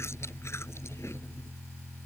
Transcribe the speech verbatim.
(no speech)